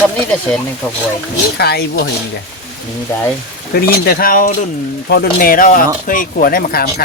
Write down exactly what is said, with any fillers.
ทำนี่ได้แสนนึงเขาป่วยใครบ่เห็นกันนี่ได้คือยินแต่ข้าวรุ่นพอรุ่นแม่เราเคยกลัวได้มาขาม